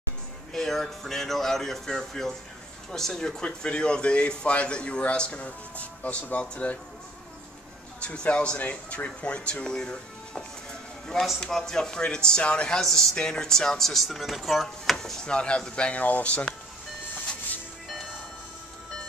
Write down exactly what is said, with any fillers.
Hey Eric, Fernando, Audi of Fairfield. Just want to send you a quick video of the A five that you were asking us about today. two thousand eight, three point two liter. You asked about the upgraded sound. It has the standard sound system in the car. It does not have the Bang and Olufsen.